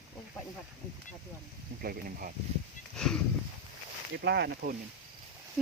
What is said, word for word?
Pak nyempat, nyempat tuan. Nyempat nyempat. Ipla nak pun.